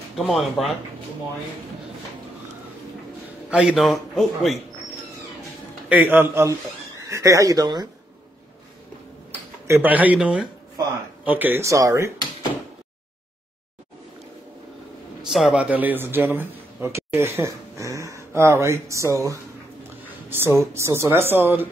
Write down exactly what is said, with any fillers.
Good morning, Brian. Good morning. How you doing? Oh, wait. Hey, uh, uh, hey, how you doing? Hey, Brian, how you doing? Fine. Okay, sorry. Sorry about that, ladies and gentlemen. Okay. All right. So, so, so, so that's all.